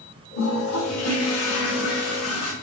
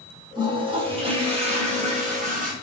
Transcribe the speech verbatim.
(no speech)